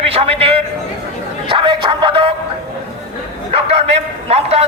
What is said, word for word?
সমিতির সাবেক সম্পাদক ডক্টর মমতাজ